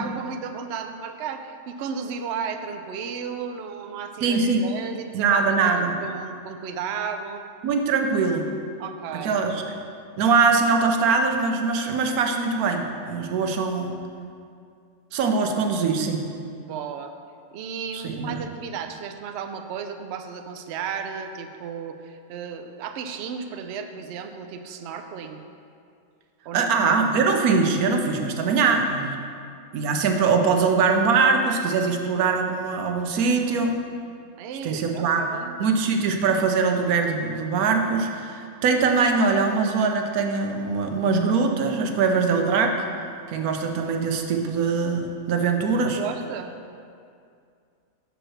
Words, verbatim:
com muita vontade de marcar. E conduzir lá é tranquilo, não, não há assim sim, sim. Nada, nada. Com, com cuidado. Muito tranquilo. Ok. Aquelas, não há assim autoestradas, mas, mas, mas faz-se muito bem. As ruas são, são boas de conduzir, sim. Boa. E sim. Mais atividades? Fizeste mais alguma coisa que me possas aconselhar? Tipo, uh, há peixinhos para ver, por exemplo, tipo snorkeling? Ah, eu não fiz, eu não fiz, mas também há. E há sempre, ou podes alugar um barco, se quiseres explorar algum, algum sítio. Tem sempre lá muitos sítios para fazer aluguer de, de barcos. Tem também, olha, uma zona que tem uma, umas grutas, as Cuevas del Drac. Quem gosta também desse tipo de, de aventuras. Gosta?